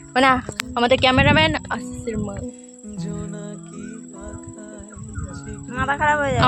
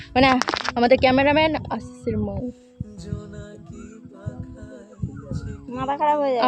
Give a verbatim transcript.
মানে আমাদের ক্যামেরাম্যান আসিসের মা মাথা খারাপ হয়ে যায়।